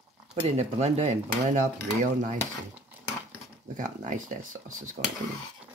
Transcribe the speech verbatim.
put it in the blender and blend up real nicely. Look how nice that sauce is going to be.